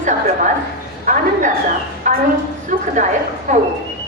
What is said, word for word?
प्रवास आनंदाचा आणि सुखदायक हो.